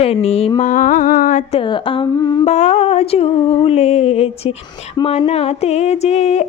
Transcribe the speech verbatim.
ની માત અંબા ઝૂલે છે. મના તેજે